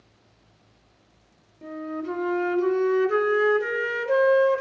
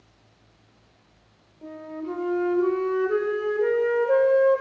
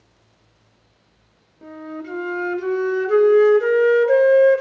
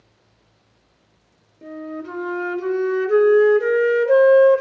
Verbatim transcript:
(no speech)